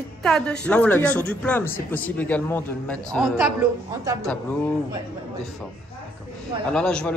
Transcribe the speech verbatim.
tas de choses. Là, on l'a vu sur du plat, mais c'est possible également de le mettre en tableau, en tableau, tableau ouais, ouais, ouais. Des formes. Ouais. Voilà. Alors là, je vois le